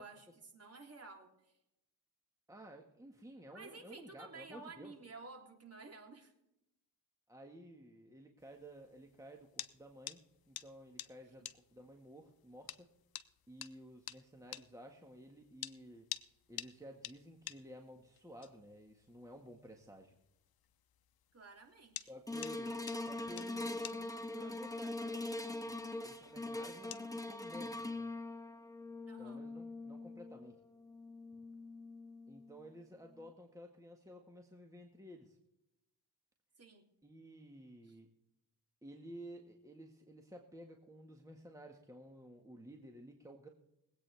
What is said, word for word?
acho que isso não é real. Ah, enfim, é um Mas enfim, é um tudo mangá, bem, é um de anime, Deus. É óbvio que não é real, né? Aí ele cai, da, ele cai do corpo da mãe, então ele cai já do corpo da mãe morto, morta, e os mercenários acham ele e eles já dizem que ele é amaldiçoado, né? Isso não é um bom presságio. Claramente. Só que, só que não, não, não completamente. Então eles adotam aquela criança e ela começa a viver entre eles. Sim. E ele, ele, ele se apega com um dos mercenários, que é um, o líder ali, que é o Gun.